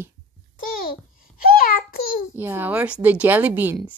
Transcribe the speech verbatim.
Okay. Here, okay. Yeah, where's the jelly beans?